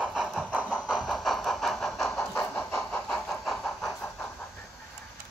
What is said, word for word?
(no speech)